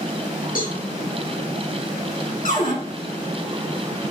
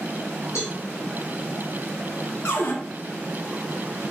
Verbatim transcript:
(no speech)